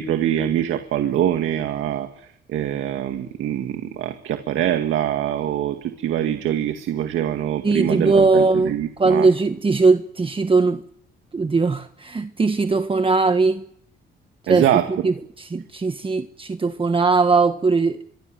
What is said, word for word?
i propri amici a pallone, a, ehm, a Chiapparella o tutti i vari giochi che si facevano Sì, prima dell'avvento tipo degli quando ci- ti, ci- ti cito, oddio, ti citofonavi, cioè se tu Esatto, ti- ci, ci si citofonava oppure